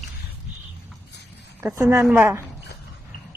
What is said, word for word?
Kasanan ba?